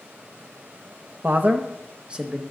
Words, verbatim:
"Father," said the